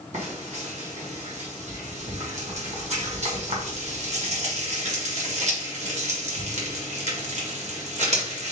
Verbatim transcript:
(no speech)